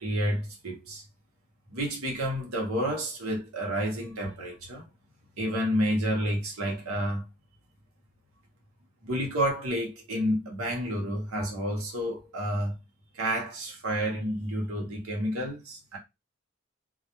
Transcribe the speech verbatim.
tiered sweeps, which become the worst with a rising temperature. Even major lakes like uh, Bullicot Lake in Bangalore has also uh, catch firing due to the chemicals